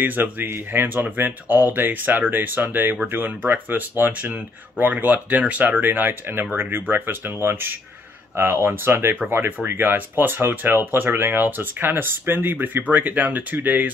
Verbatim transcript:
of the hands-on event all day Saturday, Sunday. We're doing breakfast, lunch, and we're all going to go out to dinner Saturday night, and then we're going to do breakfast and lunch uh, on Sunday provided for you guys, plus hotel, plus everything else. It's kind of spendy, but if you break it down to two days,